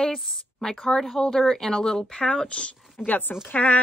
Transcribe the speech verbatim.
my card holder in a little pouch. I've got some cash.